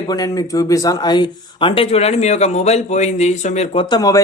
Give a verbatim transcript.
ఇప్పుడు నేను మీకు చూపిస్తాను. అంటే చూడండి, మీ యొక్క మొబైల్ పోయింది, సో మీరు కొత్త మొబైల్